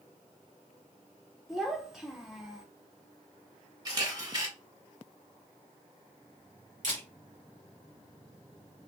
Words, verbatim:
Yota.